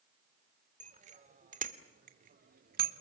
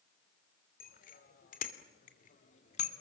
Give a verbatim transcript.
(no speech)